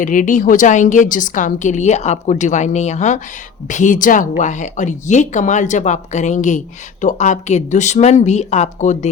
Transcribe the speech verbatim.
Ready हो जाएंगे जिस काम के लिए आपको डिवाइन ने यहाँ भेजा हुआ है। और ये कमाल जब आप करेंगे तो आपके दुश्मन भी आपको